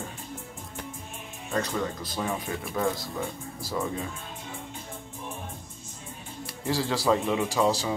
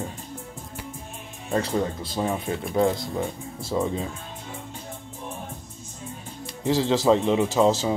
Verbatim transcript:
Actually, like the slim fit the best, but it's all good. These are just like little toss-on